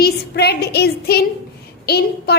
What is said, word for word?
The spread is thin in